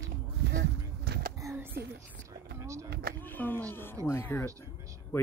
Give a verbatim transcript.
I want to see this. Oh my god. I want to hear it.